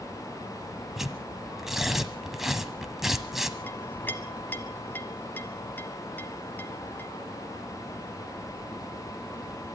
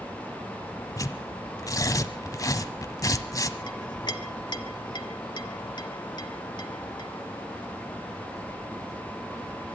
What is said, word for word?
(no speech)